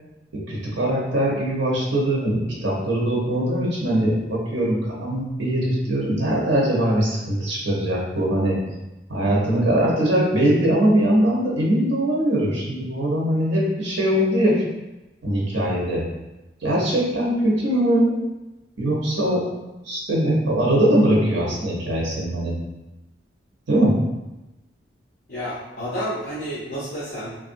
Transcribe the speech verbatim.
E, kötü karakter gibi başladığım kitapları da okumadığım için hani bakıyorum karanlık bir herif diyorum. Nerede acaba bir sıkıntı çıkaracak bu? Hani hayatını karartacak belli ama bir yandan da emin de olamıyorum. Şimdi bu adam hani hep bir şey oldu ya hani hikayede. Gerçekten kötü mü? Yoksa işte ne? Arada da bırakıyor aslında hikaye seni hani. Değil mi? Ya adam hani nasıl desem